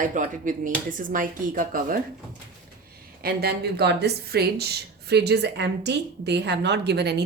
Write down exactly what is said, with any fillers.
I brought it with me. This is my key ka cover. And then we've got this fridge. Fridge is empty. They have not given any